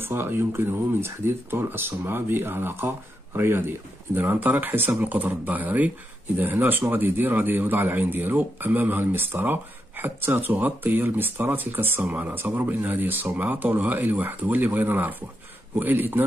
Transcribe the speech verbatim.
فيمكنه من تحديد طول الشمعة بعلاقة رياضية. إذا عن طريق حساب القطر الظاهري، إذا هنا شنو غادي يدير؟ غادي يوضع العين ديالو أمامها المسطرة حتى تغطي المسطرة تلك الصومعة. نعتبر بأن هذه الصومعة طولها إل واحد هو اللي بغينا نعرفوه، و إل اثنان